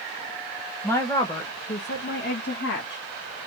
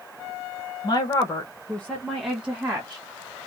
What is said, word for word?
My Robert, who set my egg to hatch,